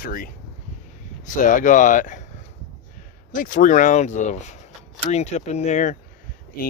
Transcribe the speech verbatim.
three. So I got, I think, three rounds of green tip in there.